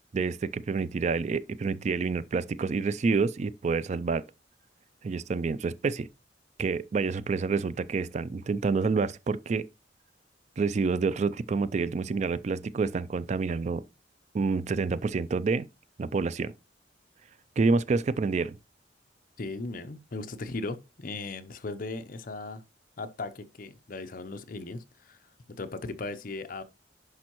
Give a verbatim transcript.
de este que permitirá, el- eh, permitiría eliminar plásticos y residuos y poder salvar ellos también su especie. Que vaya sorpresa, resulta que están intentando salvarse porque residuos de otro tipo de material muy similar al plástico están contaminando un setenta por ciento de la población. ¿Qué idiomas crees que aprendieron? Sí, bien, me gusta este giro. Eh, después de ese ataque que realizaron los aliens, la tropa Tripa decide